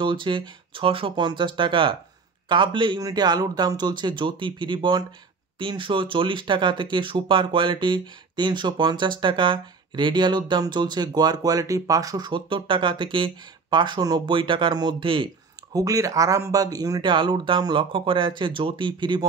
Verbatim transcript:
চলছে ছশো পঞ্চাশ টাকা। কাবলে ইউনিটে আলুর দাম চলছে জ্যোতি ফ্রি বন্ড তিনশো চল্লিশ টাকা থেকে সুপার কোয়ালিটি তিনশো পঞ্চাশ টাকা। রেডি আলুর দাম চলছে গোয়ার কোয়ালিটি পাঁচশো সত্তর টাকা থেকে পাঁচশো নব্বই টাকার মধ্যে। হুগলির আরামবাগ ইউনিটে আলুর দাম লক্ষ্য করা যাচ্ছে জ্যোতি ফ্রি